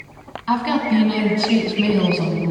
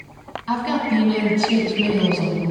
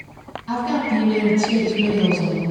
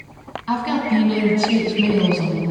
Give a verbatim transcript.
I've got teenage meals on